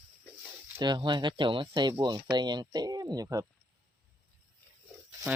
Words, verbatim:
เจอห้อยก็เจ้ามาใส่บ่วงใส่ยังเต็มอยู่ครับ